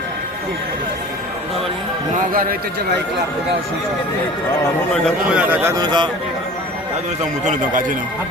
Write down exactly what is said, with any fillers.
নওগাঁর ঐতিহ্যবাহী ক্লাব থেকে আসুন।